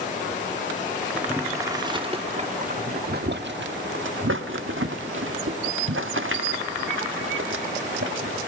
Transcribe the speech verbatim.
(no speech)